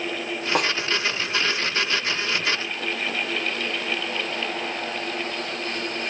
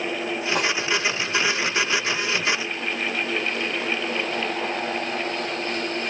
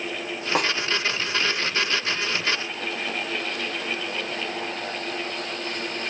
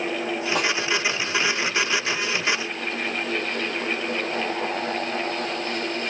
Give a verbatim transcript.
(no speech)